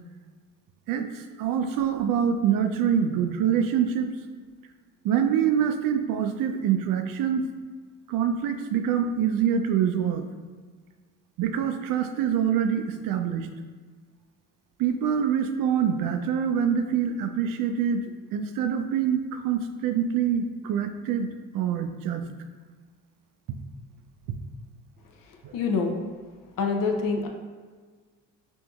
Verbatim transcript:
It's also about nurturing good relationships. When we invest in positive interactions, conflicts become easier to resolve because trust is already established. People respond better when they feel appreciated instead of being constantly corrected or judged. You know, another thing